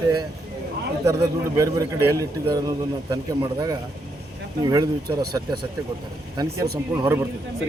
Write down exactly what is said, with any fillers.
ಈ ಥರದ ದುಡ್ಡು ಬೇರೆ ಬೇರೆ ಕಡೆ ಎಲ್ಲಿ ಇಟ್ಟಿದ್ದಾರೆ ಅನ್ನೋದನ್ನು ತನಿಖೆ ಮಾಡಿದಾಗ ನೀವು ಹೇಳಿದ ವಿಚಾರ ಸತ್ಯ ಸತ್ಯ ಗೊತ್ತಾಗುತ್ತೆ. ತನಿಖೆ ಸಂಪೂರ್ಣ ಹೊರಬರ್ತಿದೆ.